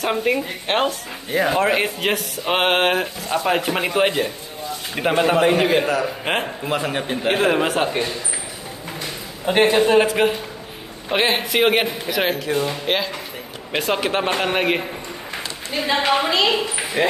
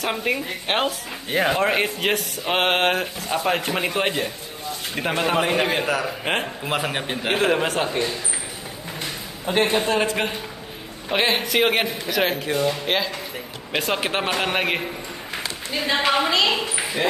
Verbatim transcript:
Something else? Yeah. Or it's just uh, apa? Cuman itu aja? Ditambah-tambahin juga? Pintar. Hah? Kemasannya pintar. Itu udah masak ya. Oke, okay, Kata, let's go. Oke, okay, see you again. Thank you. Ya. Yeah. Besok kita makan lagi. Ini udah kamu nih. Yeah.